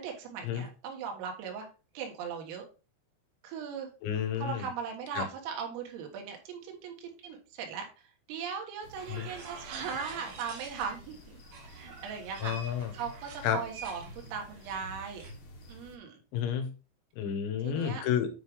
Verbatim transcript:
เด็กสมัยเนี้ยต้องยอมรับเลยว่าเก่งกว่าเราเยอะ คืออืพอเรามทำอะไรไม่คได้รับเขาจะเอามือถือไปเนี่ยจิ้มๆๆๆๆเสร็จแล้วเดี๋ยวๆใจเย็นๆช้าๆตามไม่ทันอะไรอย่างเงี้ยอ๋อค่ะเขาก็จะครับคอยสอนคุณตาคุณยายอืมอือฮึอืมทีเนี้ยคือ